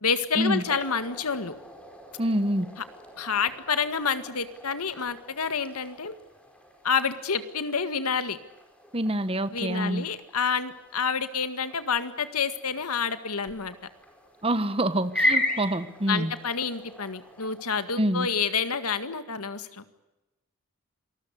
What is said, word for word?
బేసికల్‌గా హ్మ్. వాళ్ళు చాలా మంచోళ్ళు. హ్మ్. హ్మ్. హ హార్ట్ పరంగా మంచిదే. కానీ మా అత్తగారేంటంటే ఆవిడ చెప్పిందే వినాలి. వినాలి. ఓకే. ఆ! వినాలి. ఆన్ ఆవిడకేంటంటే వంట చేస్తేనే ఆడపిల్లనమాట. ఓహోహో! ఓహో! హ్మ్. వంట పని, ఇంటి పని. నువ్వు చదువుకో హ్మ్. ఏదైనా గాని నాకనవసరం.